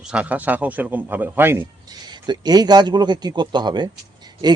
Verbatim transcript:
শাখা শাখাও সেরকম ভাবে হয়নি। তো এই গাছগুলোকে কি করতে হবে, এই